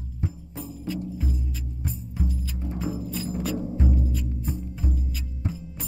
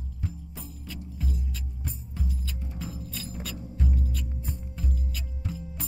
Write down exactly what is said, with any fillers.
(no speech)